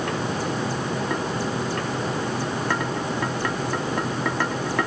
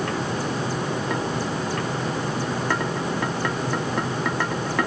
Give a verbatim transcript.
(no speech)